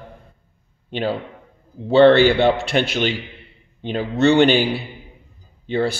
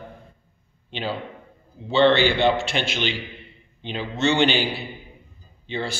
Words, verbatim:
you know, worry about potentially, you know, ruining your